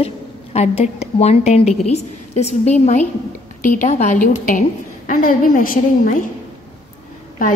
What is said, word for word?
at that one hundred ten degrees. This will be my theta value ten, and I will be measuring my